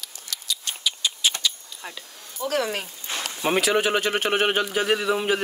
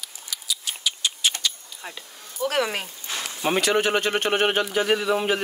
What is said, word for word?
हट। Okay mummy. Mummy चलो चलो चलो चलो चलो जल्दी जल्दी दो जल्दी।